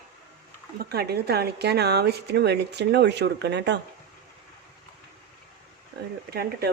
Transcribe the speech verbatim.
അപ്പോൾ കടുക് താളിക്കാൻ ആവശ്യത്തിന് വെളിച്ചെണ്ണ ഒഴിച്ചു കൊടുക്കണം കേട്ടോ. ഒരു രണ്ട് ടേബിൾ